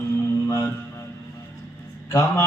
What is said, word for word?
كما